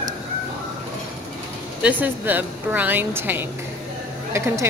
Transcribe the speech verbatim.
This is the brine tank. It contains